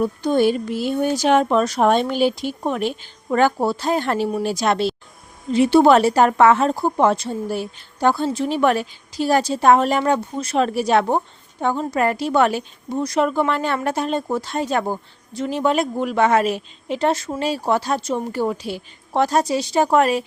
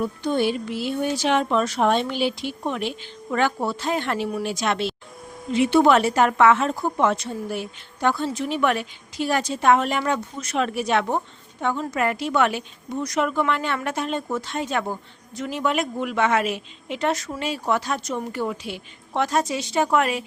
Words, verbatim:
প্রত্যয়ের বিয়ে হয়ে যাওয়ার পর সবাই মিলে ঠিক করে ওরা কোথায় হানিমুনে যাবে। ঋতু বলে তার পাহাড় খুব পছন্দের। তখন জুনি বলে ঠিক আছে, তাহলে আমরা ভূস্বর্গে যাব। তখন প্র্যাটি বলে ভূস্বর্গ মানে আমরা তাহলে কোথায় যাব? জুনি বলে গুলবাহারে। এটা শুনেই কথা চমকে ওঠে। কথা চেষ্টা করে